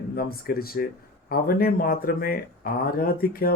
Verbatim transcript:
നമസ്കരിച്ച് അവനെ മാത്രമേ ആരാധിക്കാവൂ